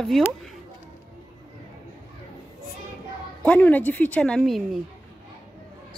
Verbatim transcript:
You? Kwani unajificha na mimi?